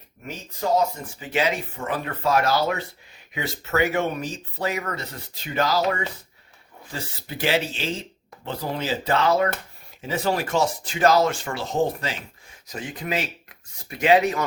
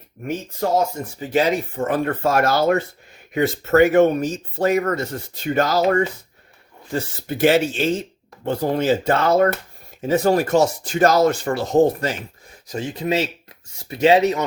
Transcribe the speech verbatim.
meat sauce and spaghetti for under five dollars. Here's Prego meat flavor. This is two dollars. This spaghetti eight was only a dollar. And this only costs two dollars for the whole thing. So you can make spaghetti on